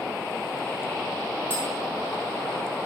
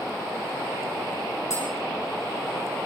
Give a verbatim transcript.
(no speech)